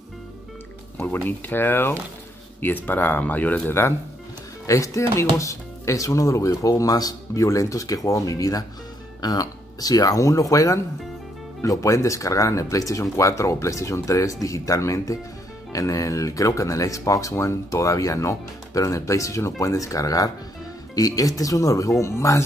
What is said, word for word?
Muy bonito. Y es para mayores de edad. Este, amigos, es uno de los videojuegos más violentos que he jugado en mi vida. Uh, si aún lo juegan, lo pueden descargar en el PlayStation cuatro o PlayStation tres digitalmente. En el, creo que en el Xbox One todavía no, pero en el PlayStation lo pueden descargar. Y este es uno de los videojuegos más